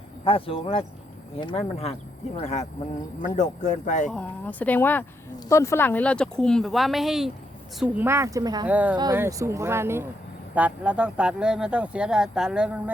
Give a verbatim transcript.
ถ้าสูงแล้วเห็นไหมมันหักที่มันหักมันมันดกเกินไปอ๋อแสดงว่าต้นฝรั่งนี้เราจะคุมแบบว่าไม่ให้สูงมากใช่ไหมคะเออไม่ให้สูงประมาณนี้ตัดเราต้องตัดเลยไม่ต้องเสียดายตัดเลยมัน